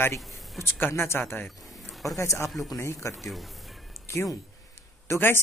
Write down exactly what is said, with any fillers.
कुछ करना चाहता है और गाइस आप लोग नहीं करते हो, क्यों? तो गाइस